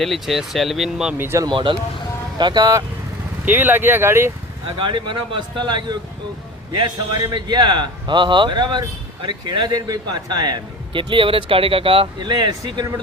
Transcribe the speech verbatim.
છે સેલ્વિનમાં મિઝલ મોડલ. કાકા કેવી લાગી આ ગાડી? આ ગાડી મને મસ્ત લાગ્યું. બે સવારે મેં ગયા હા હા બરાબર, અને ખેડા જઈને ભાઈ પાછા આવ્યા. કેટલી એવરેજ કાઢી કાકા? એટલે એસી કિલોમીટર